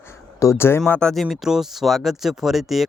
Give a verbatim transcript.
તો જય માતાજી મિત્રો, સ્વાગત છે ફરીથી એક